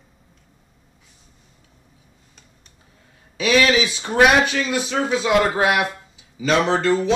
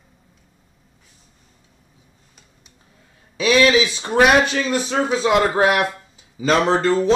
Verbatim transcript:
And a scratching the surface autograph, number to one.